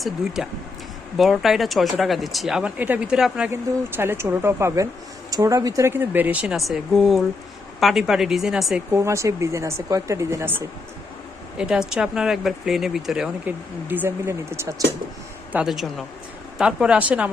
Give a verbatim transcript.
দুইটা, বড়টা এটা ছয়শো টাকা দিচ্ছি। আবার এটার ভিতরে আপনারা কিন্তু চাইলে ছোটোটাও পাবেন। ছোটোটার ভিতরে কিন্তু ভেরিয়েশন আছে, গোল পাটি পাটি ডিজাইন আছে, কোমা শেপ ডিজাইন আছে, কয়েকটা ডিজাইন আছে। এটা হচ্ছে আপনার একবার প্লেনের ভিতরে, অনেকে ডিজাইন মিলে নিতে চাচ্ছেন তাদের জন্য। তারপরে আসেন